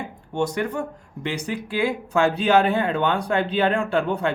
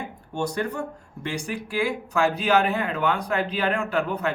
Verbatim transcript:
वो सिर्फ बेसिक के फाइव जी आ रहे हैं, एडवांस फाइव जी आ रहे हैं और टर्बो फाइव